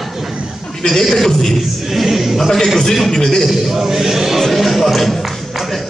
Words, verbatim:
Mi vedete così? Ma perché così non mi vedete? Vabbè. Vabbè.